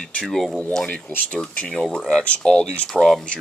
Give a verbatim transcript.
two over one equals thirteen over x. All these problems